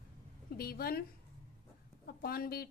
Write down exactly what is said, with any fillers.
B one upon B